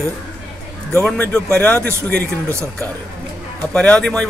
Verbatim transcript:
Government പരാതി സ്വീകരിക്കുന്നുണ്ട് സർക്കാർ. ആ പരാതിയുമായി